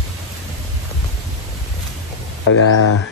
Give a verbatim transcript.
uh,